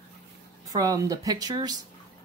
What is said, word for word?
from the pictures,